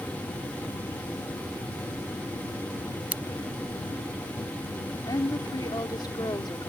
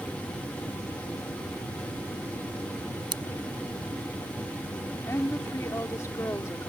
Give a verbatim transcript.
And look, all these girls are